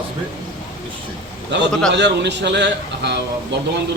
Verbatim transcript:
আসবে নিশ্চয়ই। দু হাজার উনিশ সালে বর্ধমান